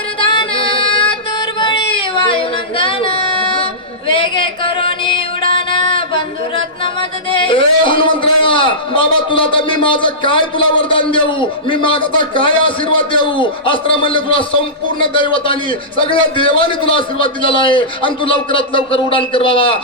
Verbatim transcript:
तुर्वळी वायुनंदन वेगे करोनी उडान बंधुरत्न मज दे। ए हनुमंतराया बाबा तुला तर मी माझं काय तुला वरदान देऊ, मी मागता काय आशीर्वाद देऊ? अस्त्र म्हणले तुला संपूर्ण दैवतानी सगळ्या देवाने तुला आशीर्वाद दिलेला आहे आणि तू लवकरात लवकर उडान कर बाबा।